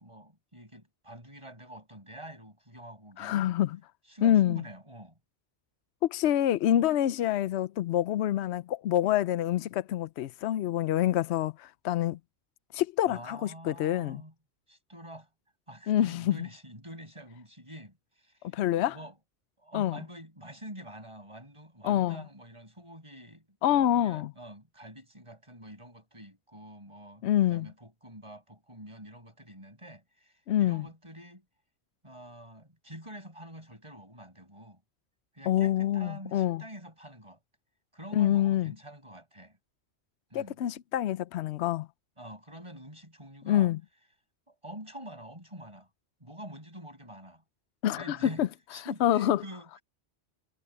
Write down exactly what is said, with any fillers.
뭐 이게 반둥이라는 데가 어떤 데야? 이러고 구경하고 오기에는 시간 음. 충분해요. 어. 혹시 인도네시아에서 또 먹어볼 만한 꼭 먹어야 되는 음식 같은 것도 있어? 이번 여행 가서 나는 식도락 하고 싶거든. 아, 시도라. 아, 음, 근데 인도네시아, 인도네시아 음식이 어, 별로야? 뭐, 어, 아니, 어, 뭐, 맛있는 게 많아. 완두, 어, 완당, 뭐, 이런 소고기, 어, 그, 뭐냐, 어, 어, 갈비찜 같은 뭐, 이런 것도 있고, 뭐, 그 음, 다음에 볶음밥, 볶음면, 이런 것들이 있는데, 이런 음, 것들이, 어, 길거리에서 파는 거 절대로 먹으면 안 되고, 그냥 오, 깨끗한 어, 식당에서 파는 것, 그런 걸 먹으면 음, 괜찮은 것 같아. 음. 깨끗한 식당에서 파는 거. 어, 그러면 음식 종류가 음, 엄청 많아, 엄청 많아. 뭐가 뭔지도 모르게 많아. 근데 이제 어, 그